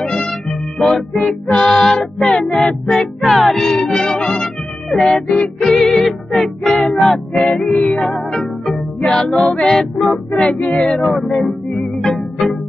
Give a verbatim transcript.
Por fijarte en ese cariño, le dijiste que la querías, ya lo ves, no creyeron en ti.